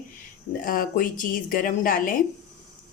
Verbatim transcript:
कोई चीज़ गरम डालें